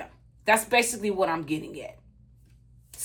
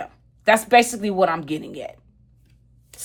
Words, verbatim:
That's basically what I'm getting at.